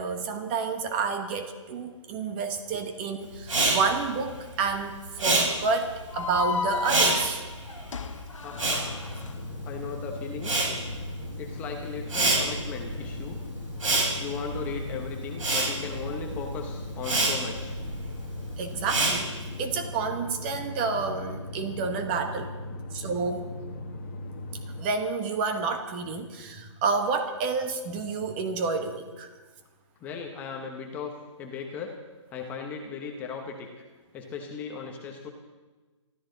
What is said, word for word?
Uh, sometimes I get too invested in one book and forget about the others. Haha, I know the feeling. It's like a little commitment issue. You want to read everything, but you can only focus on so much. Exactly. It's a constant um, internal battle. So, when you are not reading, uh, what else do you enjoy doing? Well, I am a bit of a baker. I find it very therapeutic, especially on a stressful